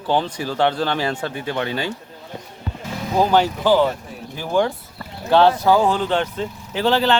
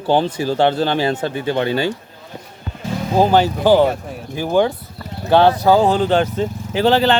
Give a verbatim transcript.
কম ছিল তার জন্য আমি অ্যান্সার দিতে পারি নাই। ও মাই গড ভিউয়ার্স গাছ ছাও হলুদ আসছে, এগুলাকে